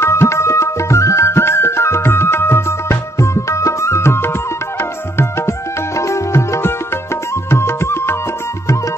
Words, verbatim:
(no speech)